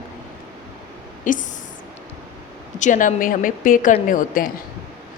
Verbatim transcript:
इस जन्म में हमें पे करने होते हैं।